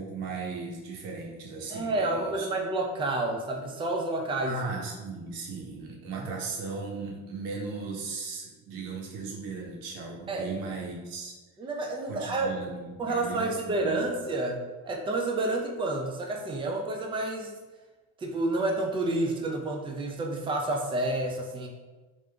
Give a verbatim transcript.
pouco mais diferentes, assim. É, uma coisa mais local, sabe? Que só os locais Ah, vão. sim, sim. Uma atração menos, digamos que exuberante, algo bem É, mais não, mas, não, ah, cotidiano, com relação à mais simples. exuberância, é tão exuberante quanto. Só que assim, é uma coisa mais. Tipo, não é tão turística do ponto de vista de fácil acesso, assim.